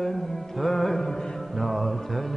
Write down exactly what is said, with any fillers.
เธอหน้าเธอ